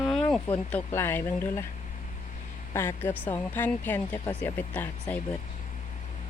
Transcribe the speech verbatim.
ฝนตกหลายเบิ่งดูล่ะปลาเกือบสองพันแผ่นจะก็เสียไปตากใส่เบิด